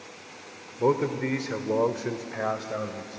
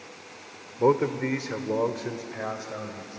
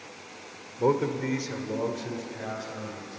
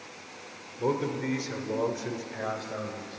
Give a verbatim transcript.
Both of these have long since passed out of existence.